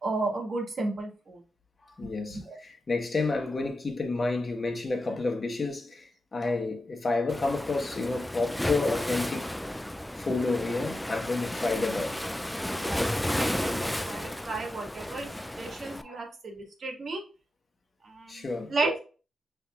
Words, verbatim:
uh, a good simple food. Yes. Next time I'm going to keep in mind you mentioned a couple of dishes. I if I ever come across, you know, proper authentic food over here, I'm going to try that out. Definitely try whatever dishes you have suggested me, and Sure. let's